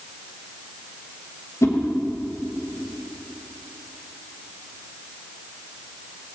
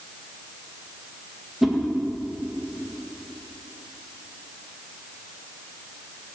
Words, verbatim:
(no speech)